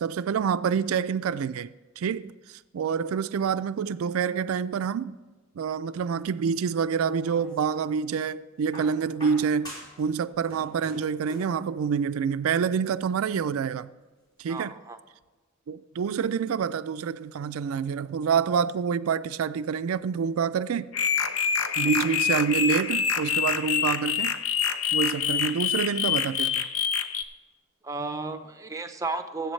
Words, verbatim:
सबसे पहले वहां पर ही चेक इन कर लेंगे। ठीक। और फिर उसके बाद में कुछ दोपहर के टाइम पर हम अ, मतलब वहाँ की बीचेस वगैरह भी, जो बागा बीच है, ये कलंगत बीच है, उन सब पर वहाँ पर एंजॉय करेंगे, वहाँ पर घूमेंगे फिरेंगे। पहले दिन का तो हमारा ये हो जाएगा। ठीक हाँ है। हाँ। तो दूसरे दिन का बता, दूसरे दिन कहाँ चलना है फिर? और रात रात को वही पार्टी शार्टी करेंगे अपन रूम पे आकर के, बीच बीच से आएंगे लेट, तो उसके बाद रूम पे आकर के वही सब करेंगे। दूसरे दिन का बता फिर। अ, ये साउथ गोवा